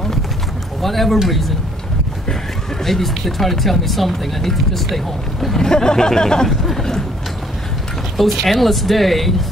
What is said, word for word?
For whatever reason, maybe they try to tell me something, I need to just stay home. Those endless days